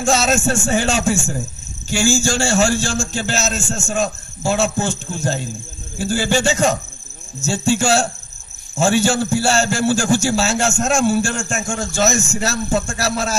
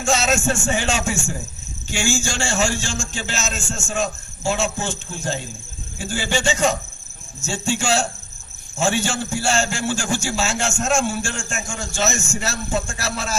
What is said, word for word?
RSS head office रे कई जने हरिजन केबे आरएसएस रो बड़ पोस्ट को जाइले किंतु एबे देखो जेतिक हरिजन पिला एबे मु देखुची मांगा सारा मुंडे तांकर जय श्री राम पताका मरा